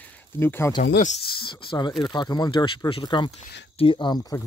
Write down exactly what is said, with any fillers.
the new countdown lists. Start at eight o'clock in the morning. Derek Shapiro dot com. Um, click